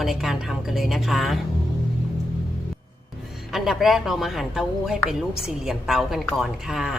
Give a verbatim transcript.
ในการทำกันเลยนะคะอันดับแรกเรามาหั่นเต้าหู้ให้เป็นรูปสี่เหลี่ยมเต๋ากันก่อนค่ะ